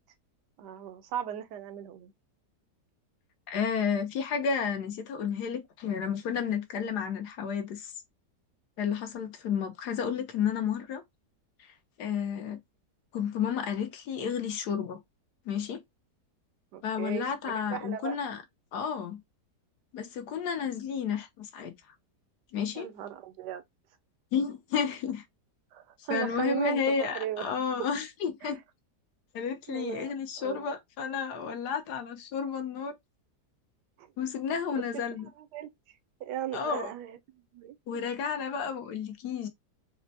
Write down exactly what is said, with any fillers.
آه، صعب ان احنا نعملهم. آه في حاجة نسيت أقولها لك لما كنا بنتكلم عن الحوادث اللي حصلت في المطبخ. عايزة أقولك إن أنا مرة آه كنت ماما قالت لي اغلي الشوربة. ماشي. اوكي، فولعت حاجة ع- سهلة بقى. وكنا اه بس كنا نازلين احنا ساعتها. يا ماشي. نهار ابيض. انا فالمهم خمنت هي تقريبا. اه قالت لي اغلي الشوربة، فأنا ولعت على الشوربة النار وسبناها ونزلنا. وسبتيها نزلت. يا اه. ن- ورجعنا بقى مقولكيش